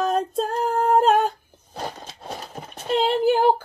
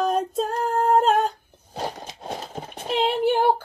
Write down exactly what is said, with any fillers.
da, da. And you